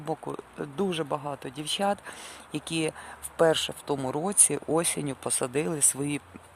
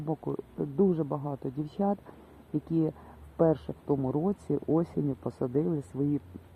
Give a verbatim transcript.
боку дуже багато дівчат, які вперше в тому році осінню посадили свої